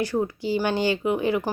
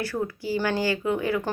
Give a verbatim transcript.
শুটকি মানে এরকম